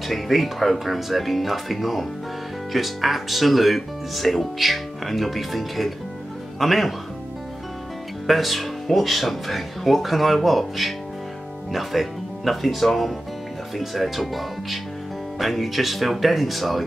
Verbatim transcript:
T V programmes there'd be nothing on. Just absolute zilch. And you'll be thinking, Emil, let's watch something. What can I watch? Nothing. Nothing's on, nothing's there to watch. And you just feel dead inside.